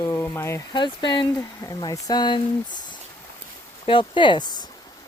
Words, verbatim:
So my husband and my sons built this.